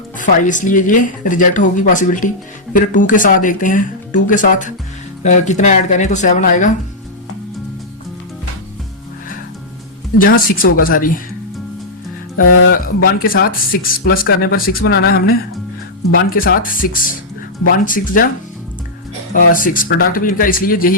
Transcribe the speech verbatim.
Five, इसलिए ये reject होगी पॉसिबिलिटी। फिर टू के साथ देखते हैं, टू के साथ आ, कितना ऐड करें तो सेवन आएगा, जहां सिक्स होगा सारी। वन के साथ सिक्स प्लस करने पर सिक्स बनाना है हमने, वन के साथ सिक्स, वन सिक्स जा सिक्स, प्रोडक्ट भी इनका, इसलिए यही